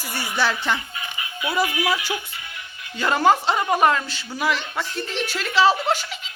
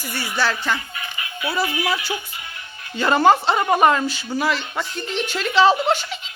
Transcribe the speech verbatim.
sizi izlerken. Poyraz bunlar çok yaramaz arabalarmış bunlar. Bak gidiyor, çelik aldı başını gidiyor.